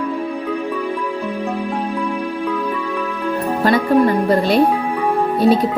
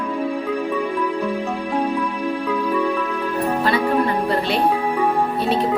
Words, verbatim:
வணக்கம் நண்பர்களே, இன்னைக்கு